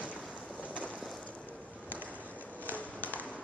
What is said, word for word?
(no speech)